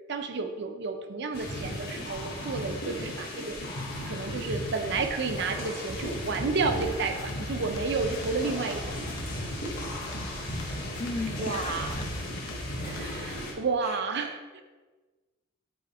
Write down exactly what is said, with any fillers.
当时有有有同样的钱的时候，我做的就是把这个可能就是本来可以拿这个钱去还掉这个贷款，如果没有就投了另外一个。嗯，哇，哇。